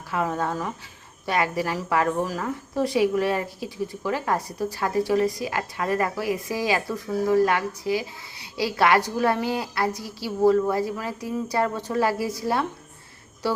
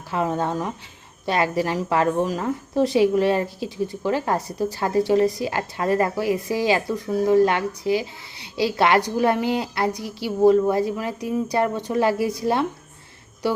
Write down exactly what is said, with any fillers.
খাওয়ানো দাওয়ানো, তো একদিন আমি পারবো না, তো সেইগুলোই আর কি কিছু কিছু করে কাজছি। তো ছাদে চলে এসেছি, আর ছাদে দেখো এসে এত সুন্দর লাগছে। এই গাছগুলো আমি আজকে কি বলবো, আজ মানে তিন চার বছর লাগিয়েছিলাম, তো